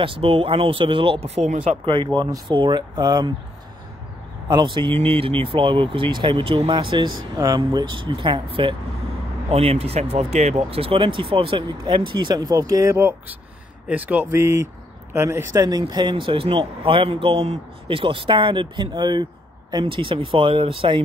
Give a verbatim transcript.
accessible, and also there's a lot of performance upgrade ones for it. Um, and obviously you need a new flywheel because these came with dual masses, um, which you can't fit on the M T seventy-five gearbox. It's got an M T seventy-five gearbox. It's got the um, extending pin, so it's not, I haven't gone, it's got a standard Pinto M T seventy-five, they're the same